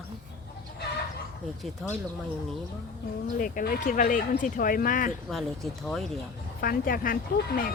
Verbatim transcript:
เลขสิถอยลงมาอย่างนี้บ่โอ้เลขก็เลยคิดว่าเลขมันสิถอยมาคิดว่าเลขสิถอยเดียวฟันจากหันปุ๊บแม่